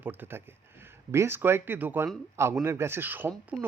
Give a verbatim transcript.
পড়তে থাকে। বেশ কয়েকটি দোকান আগুনের গ্যাসে সম্পূর্ণ